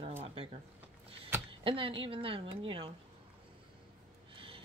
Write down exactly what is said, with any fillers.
They're a lot bigger. And then even then, when, you know,